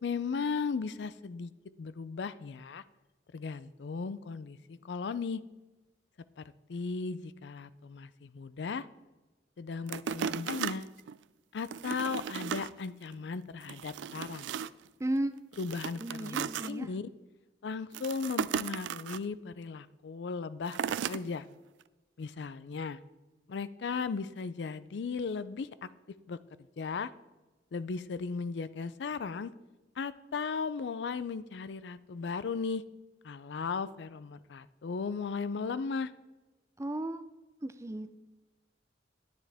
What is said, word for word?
Memang bisa sedikit berubah ya, tergantung kondisi koloni. Seperti jika ratu masih muda, sedang berkeliaran, atau ada ancaman terhadap sarang. Hmm, Perubahan feromonal gitu ya. ini langsung mempengaruhi perilaku lebah pekerja. Misalnya, mereka bisa jadi lebih aktif bekerja, lebih sering menjaga sarang, atau mulai mencari ratu baru nih kalau feromon ratu mulai melemah. Oh, gitu.